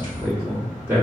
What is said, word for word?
Like,